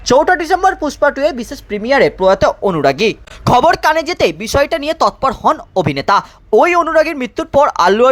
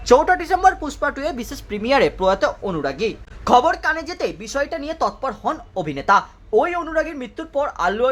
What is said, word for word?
চৌঠা December Pushpa two এ বিশেষ প্রিমিয়ারে প্রয়াত অনুরাগী। খবর কানে যেতে বিষয়টা নিয়ে তৎপর হন অভিনেতা। ওই অনুরাগীর মৃত্যুর পর আল্লু